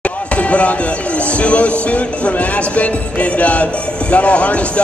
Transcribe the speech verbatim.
Austin put on the Sumo suit from Aspen and uh, got all harnessed up.